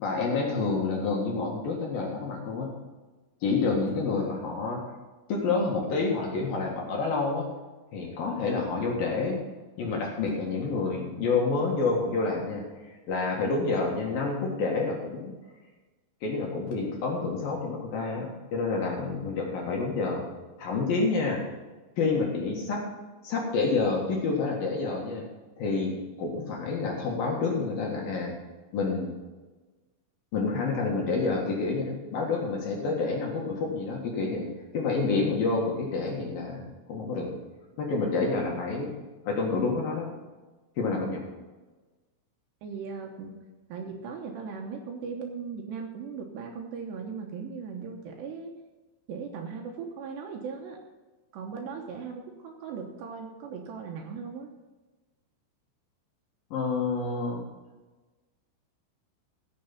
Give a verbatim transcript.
và em thấy thường là gần như mọi người trước tới giờ là có mặt luôn á, chỉ trừ những cái người mà họ chức lớn hơn một tí hoặc là kiểu họ làm ở đó lâu á thì có thể là họ vô trễ, nhưng mà đặc biệt là những người vô mới vô mà vô làm nha là phải đúng giờ nha, năm phút trễ là cũng kiểu như là cũng bị ấn tượng xấu trong mặt người ta á. Cho nên là làm người, người Nhật là phải đúng giờ, thậm chí nha khi mà chị sắp sắp trễ giờ chứ chưa phải là trễ giờ nha thì cũng phải là thông báo trước với người ta là à mình mình khả năng cao là mình trễ giờ, kiểu kiểu vậy đó, báo trước là mình sẽ tới trễ năm phút mười phút gì đó, kiểu kiểu vậy, chứ không phải im ỉm mà vô mà cái trễ vậy là cũng không có được. Nói chung là trễ giờ là phải phải tuân thủ đúng cái đó đó khi mà làm bên Nhật. Tại vì ờ, tại vì tới giờ tao làm mấy công ty bên Việt Nam cũng được ba công ty rồi, nhưng mà kiểu như là vô trễ trễ tầm hai ba phút không ai nói gì trơn á. Còn bên đó trễ hai ba phút có có được coi, có bị coi là nặng không á? ờ,